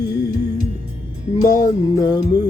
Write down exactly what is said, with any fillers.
만남은